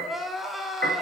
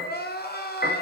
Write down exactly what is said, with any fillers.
(no speech)